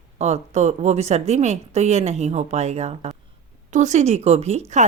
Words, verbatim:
और तो वो भी सर्दी में, तो ये नहीं हो पाएगा। तुलसी जी को भी खा